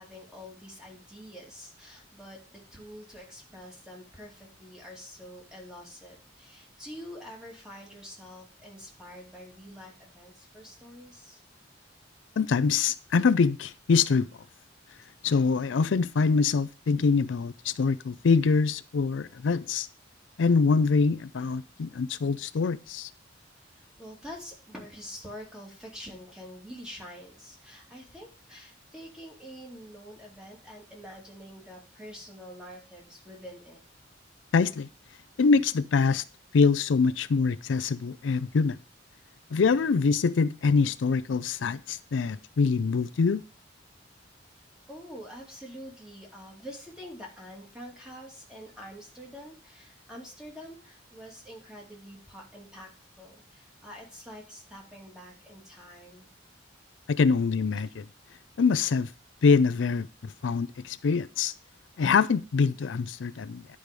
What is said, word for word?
having all these ideas, but the tool to express them perfectly are so elusive. Do you ever find yourself inspired by real life events for stories? Sometimes I'm a big history buff, so I often find myself thinking about historical figures or events and wondering about the untold stories. Well, that's where historical fiction can really shines. I think taking a known event and imagining the personal narratives within it. Precisely. It makes the past feel so much more accessible and human. Have you ever visited any historical sites that really moved you? Oh, absolutely. Uh, visiting the Anne Frank house in Amsterdam, Amsterdam was incredibly po- impactful. Uh, it's like stepping back in time. I can only imagine. That must have been a very profound experience. I haven't been to Amsterdam yet,